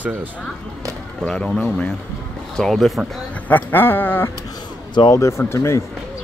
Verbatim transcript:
says, but I don't know, man. It's all different. It's all different to me.